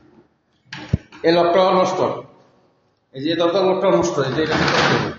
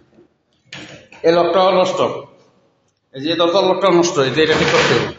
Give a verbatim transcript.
এই লকটাও নষ্ট, এই যে দরজার লকটাও নষ্ট, এই যে এটা ঠিক করতে হবে।